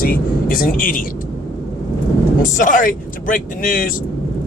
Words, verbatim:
is an idiot. I'm sorry to break the news.